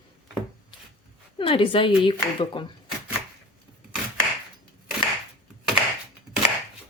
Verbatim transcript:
Нарізаю її кубиком.